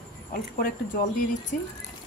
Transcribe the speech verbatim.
অল্প করে একটু জল দিয়ে দিচ্ছি।